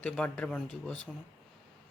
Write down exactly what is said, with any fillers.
ਤੇ ਬਾਰਡਰ ਬਣ ਜੂਗਾ ਸੋਹਣਾ।